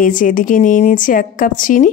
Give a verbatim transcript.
এই যে এদিকে নিয়ে নিয়েছি এক কাপ চিনি।